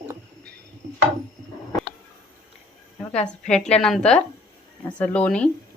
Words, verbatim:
बघा असं फेटल्यानंतर असं लोणी